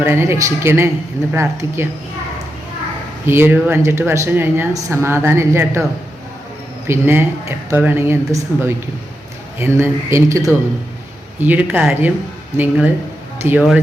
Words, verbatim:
അവരെന്നെ രക്ഷിക്കണേ എന്ന് പ്രാർത്ഥിക്കുക. ഈ ഒരു അഞ്ചെട്ട് വർഷം കഴിഞ്ഞാൽ സമാധാനം ഇല്ല കേട്ടോ. പിന്നെ എപ്പോൾ വേണമെങ്കിൽ എന്ത് സംഭവിക്കും എന്ന് എനിക്ക് തോന്നുന്നു. ഈ ഒരു കാര്യം നിങ്ങൾ തിയോളജി